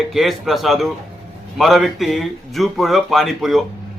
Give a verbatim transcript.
KS Prasad, మరో వ్యక్తి జూపూడో పానీపూరియో